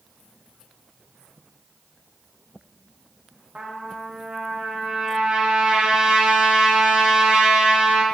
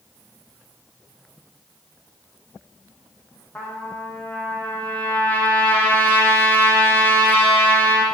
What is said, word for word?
(no speech)